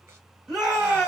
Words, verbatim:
No!